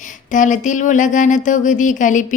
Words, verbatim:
தளத்தில் உலகான தொகுதி கழிப்பி